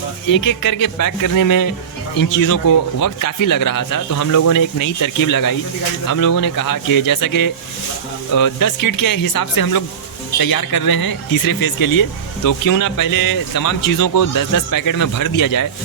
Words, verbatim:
एक एक करके पैक करने में इन चीज़ों को वक्त काफ़ी लग रहा था, तो हम लोगों ने एक नई तरकीब लगाई। हम लोगों ने कहा कि जैसा कि दस किट के हिसाब से हम लोग तैयार कर रहे हैं तीसरे फेज़ के लिए, तो क्यों ना पहले तमाम चीज़ों को दस दस पैकेट में भर दिया जाए।